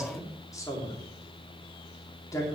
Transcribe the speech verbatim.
South.